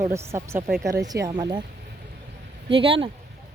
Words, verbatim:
थोडंसं साफसफाई करायची आम्हाला. हे घ्या ना.